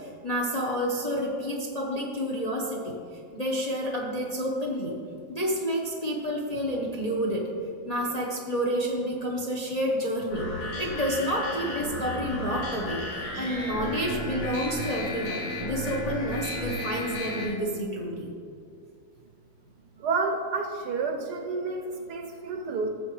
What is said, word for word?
NASA also repeats public curiosity. They share updates openly. This makes people feel included. NASA exploration becomes a shared journey. It does not keep discovery locked away, and knowledge belongs to everyone. This openness defines their legacy truly. While a shared journey makes space feel close.